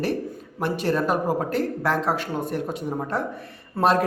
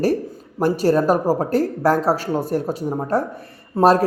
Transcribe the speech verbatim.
మంచి rental property bank ఆక్షన్లో సేల్కి వచ్చిందనమాట. మార్కెట్